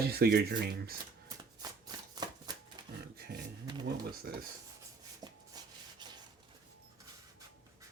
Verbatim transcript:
For your dreams. Okay, what was this?